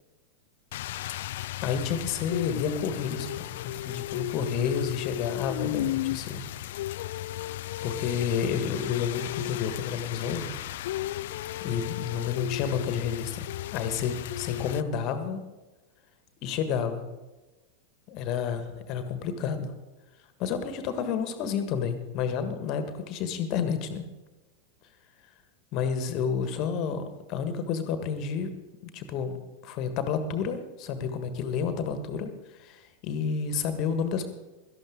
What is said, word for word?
Aí tinha que ser via Correios, pedir pelo Correios e chegava, né, assim. Porque eu ia muito com o interior, quando era mais novo, e não tinha banca de revista. Aí você, você encomendava e chegava. Era, era complicado. Mas eu aprendi a tocar violão sozinho também, mas já na época que existia internet, né? Mas eu só... A única coisa que eu aprendi, tipo, foi a tablatura, saber como é que lê uma tablatura e saber o nome das